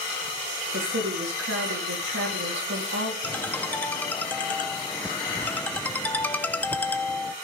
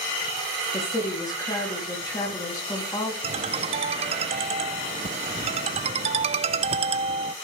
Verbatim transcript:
The city was crowded with travelers from all